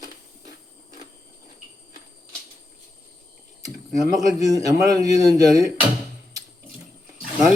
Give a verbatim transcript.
നമുക്ക് നമ്മളെന്ത് ചെയ്യുന്നതെന്ന് വെച്ചാൽ